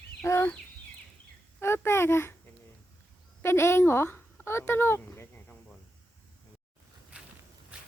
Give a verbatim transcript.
เออเออแปลกอะเป็นเองเหรอเออตลก